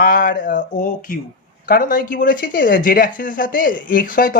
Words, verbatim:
আর O Q, কারণ আমি কি বলেছি যে জেড অ্যাক্সিসের সাথে এক্স ওয়াই